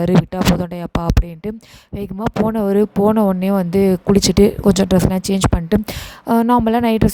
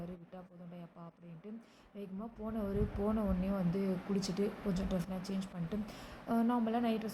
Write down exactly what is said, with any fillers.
விட்டால் போதும்டையாப்பா அப்படின்ட்டு வேகமாக போனவர் போன உடனே வந்து குளிச்சுட்டு கொஞ்சம் ட்ரெஸ்லாம் சேஞ்ச் பண்ணிட்டு நார்மலாக நைட் ட்ரெஸ்